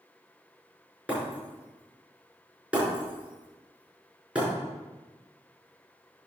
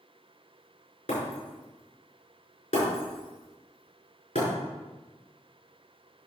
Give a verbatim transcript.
(no speech)